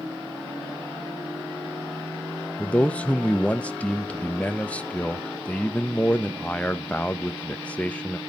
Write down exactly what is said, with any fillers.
For those whom we once deemed to be men of skill, they even more than I are bowed with vexation at